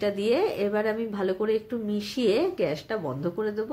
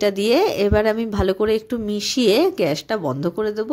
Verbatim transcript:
দিকটা দিয়ে এবার আমি ভালো করে একটু মিশিয়ে গ্যাসটা বন্ধ করে দেবো।